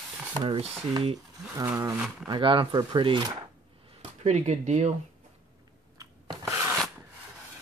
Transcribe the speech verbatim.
That's my receipt. Um, I got them for a pretty, pretty good deal.